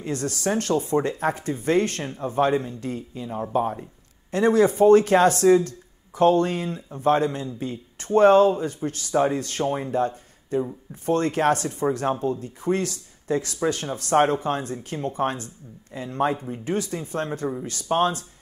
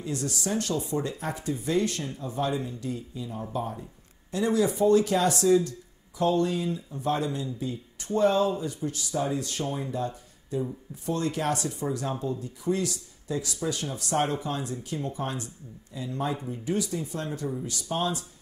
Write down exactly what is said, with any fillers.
is essential for the activation of vitamin D in our body. And then we have folic acid, choline, vitamin B twelve, which studies showing that the folic acid, for example, decreased the expression of cytokines and chemokines and might reduce the inflammatory response